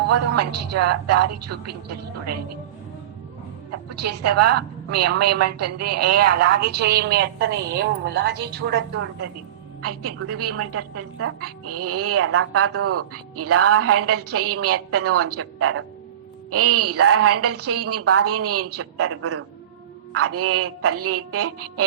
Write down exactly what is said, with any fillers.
ఎవరు మంచి దారి చూపించరు చూడండి. తప్పు చేసావా, మీ అమ్మ ఏమంటుంది, ఏ అలాగే చేయి, మీ అత్తని ఏం ములాజీ చూడద్దు ఉంటది. అయితే గురువు ఏమంటారు తెలుసా, ఏ అలా కాదు, ఇలా హ్యాండిల్ చెయ్యి మీ అత్తను అని చెప్తారు. ఏ ఇలా హ్యాండిల్ చెయ్యి నీ భార్యని అని చెప్తారు గురువు. అదే తల్లి అయితే